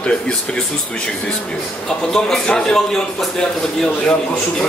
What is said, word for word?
Из присутствующих здесь первых. А потом рассматривал ли он после этого дела? Я прошу